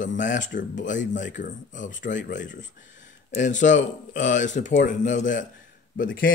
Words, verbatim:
the master blade maker of straight razors. And so uh, it's important to know that. But the can